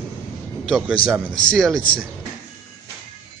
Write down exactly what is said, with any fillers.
U toku je zamjena sijalice.